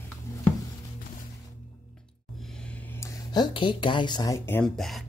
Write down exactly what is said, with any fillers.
Okay, guys, I am back.